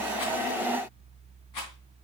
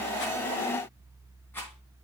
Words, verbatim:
(no speech)